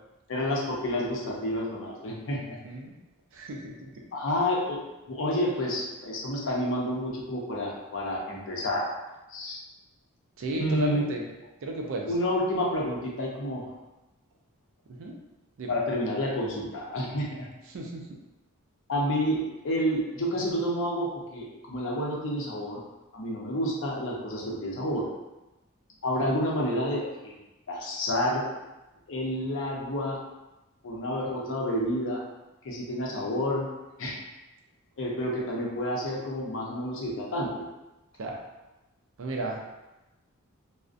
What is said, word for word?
Eran las pupilas gustativas nomás, güey. Ah, o- oye, pues esto me está animando mucho como para, para empezar. Sí, Mm, totalmente. Creo que puedes. una última preguntita y como Ujú. para Dime. terminar la consulta. A mí, el, yo casi no tomo agua porque como el agua no tiene sabor, a mí no me gustan las cosas que no tienen sabor. ¿Habrá alguna manera de reemplazar el agua por una otra bebida que sí tenga sabor, eh, pero que también pueda ser como más o menos hidratante? Claro. Pues mira,